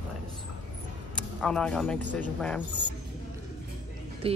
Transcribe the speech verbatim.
Nice. I don't know, I gotta make decisions, man.